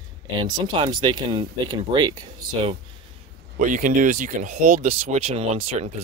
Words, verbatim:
and sometimes they can they can break. So what you can do is you can hold the switch in one certain position